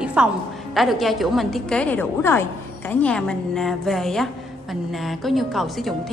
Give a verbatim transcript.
phòng đã được gia chủ mình thiết kế đầy đủ rồi. Cả nhà mình về á, mình có nhu cầu sử dụng